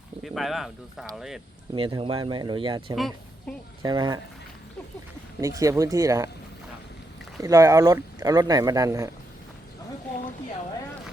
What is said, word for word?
พี่ไปว่าดูสาวเลยเมียทางบ้านไม่อนุญาตใช่ไหมใช่ไหมฮะนี่เคลียร์พื้นที่เหรอฮะนี่ลอยเอารถเอารถไหนมาดันฮะเอาให้โคมาเกี่ยวไว้